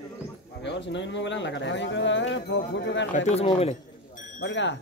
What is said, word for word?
नवीन mobile आणला का? Mobile आहे बरं का.